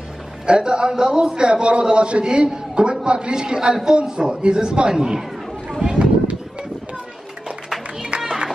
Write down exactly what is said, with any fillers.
Это андалузская порода лошадей, конь по кличке Альфонсо из Испании.